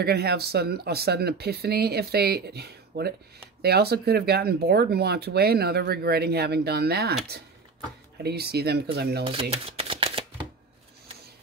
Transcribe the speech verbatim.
They're going to have some, a sudden epiphany if they... what they also could have gotten bored and walked away. Now they're regretting having done that. How do you see them? Because I'm nosy.